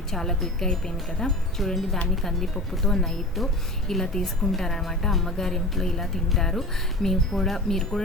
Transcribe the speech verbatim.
చాలా క్విక్ అయిపోయింది కదా. చూడండి, దాన్ని కందిపప్పుతో నెయ్యితో ఇలా తీసుకుంటారనమాట. అమ్మగారి ఇంట్లో ఇలా తింటారు. మేము కూడా మీరు కూడా